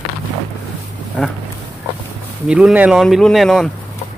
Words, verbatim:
อ่ะมีรุ่นแน่นอนมีรุ่นแน่นอน